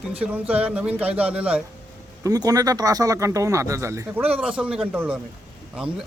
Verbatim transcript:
तीनशे दोनचा नवीन कायदा आलेला आहे. तुम्ही कोणाच्या त्रासाला कंटाळून हजर झाले? कोणाच्या त्रासाला नाही कंटाळलो आम्ही. आम